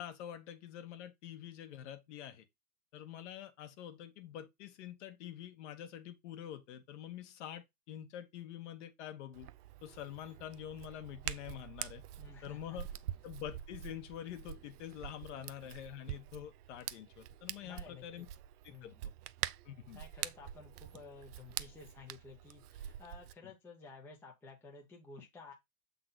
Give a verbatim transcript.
असं वाटतं, की जर मला टीव्ही जे घरातली आहे, तर मला असं होतं, की बत्तीस इंचचा टीव्ही माझ्यासाठी पुरे होते. तर मग मी साठ इंचच्या टीव्हीमध्ये काय बघू? तो सलमान खान येऊन मला मिठी नाही मारणार आहे. तर मग बत्तीस इंचवरही तो तिथेच लांब राहणार आहे आणि तो साठ इंचवर. तर मग ह्या नाही, प्रकारे मी नक्कीच. ते हं. करतो. हं, हं. नाही खरंच आपण खूप अ, गमतीशीर सांगितलं, की अ, खरंच ज्यावेळेस आपल्याकडे ती गोष्ट